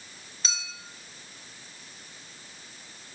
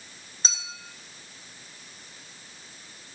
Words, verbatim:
(no speech)